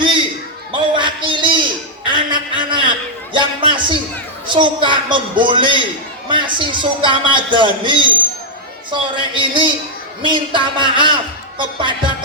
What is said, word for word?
mewakili anak-anak yang masih suka membuli, masih suka madani, sore ini minta maaf kepada